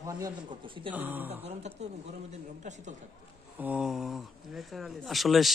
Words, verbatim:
নিয়ন্ত্রণ করতো, শীতের দিনে রুমটা গরম থাকতো এবং গরমের দিনে রুমটা শীতল থাকতো। আসলে